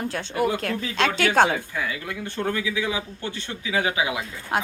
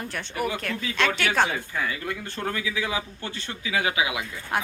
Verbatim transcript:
পঞ্চাশ। ওকে একটাই কালার। হ্যাঁ এগুলো কিন্তু শোরুমে কিনতে গেলে পঁচিশশো তিন হাজার টাকা লাগবে।